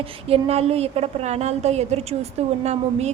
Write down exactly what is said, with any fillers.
ఎన్నాళ్ళు ఇక్కడ ప్రాణాలతో ఎదురు చూస్తూ ఉన్నాము. మీ